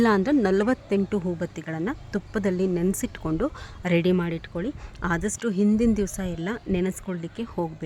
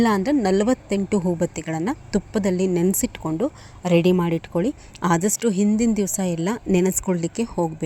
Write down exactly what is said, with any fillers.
ಇಲ್ಲ ಅಂದರೆ ನಲವತ್ತೆಂಟು ಹೂಬತ್ತಿಗಳನ್ನು ತುಪ್ಪದಲ್ಲಿ ನೆನೆಸಿಟ್ಕೊಂಡು ರೆಡಿ ಮಾಡಿಟ್ಕೊಳ್ಳಿ. ಆದಷ್ಟು ಹಿಂದಿನ ದಿವಸ ಎಲ್ಲ ನೆನೆಸ್ಕೊಳ್ಳಿಕ್ಕೆ ಹೋಗಬೇಕು.